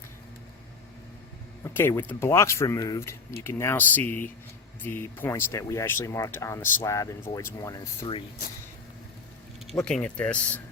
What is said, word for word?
Okay, with the blocks removed, you can now see the points that we actually marked on the slab in voids one and three. Looking at this,